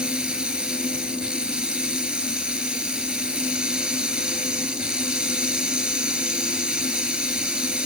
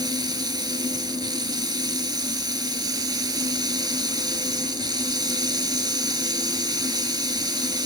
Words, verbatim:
(no speech)